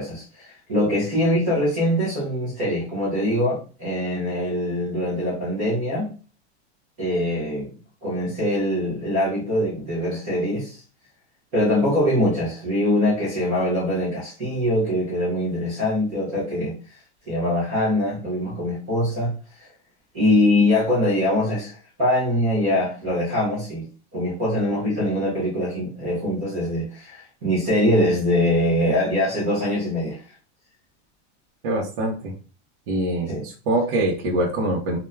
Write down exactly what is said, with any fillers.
Lo que sí he visto reciente son series, como te digo, en el, durante la pandemia eh, comencé el, el hábito de, de ver series, pero tampoco vi muchas. Vi una que se llamaba El hombre del castillo, que, que era muy interesante, otra que se llamaba Hannah, lo vimos con mi esposa. Y ya cuando llegamos a España ya lo dejamos y con mi esposa no hemos visto ninguna película ji- eh, juntos desde, ni serie desde ya hace dos años y medio. Es bastante. Y Sí. supongo que, que igual como pues,